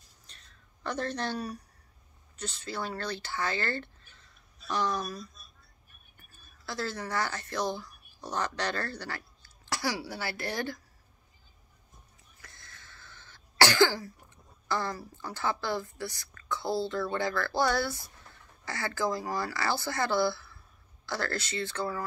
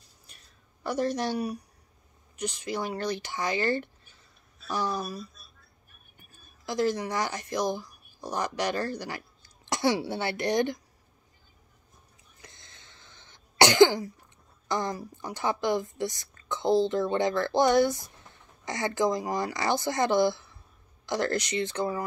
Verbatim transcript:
other than just feeling really tired, um, other than that, I feel a lot better than I than I did. um, on top of this cold or whatever it was I had going on, I also had a other issues going on.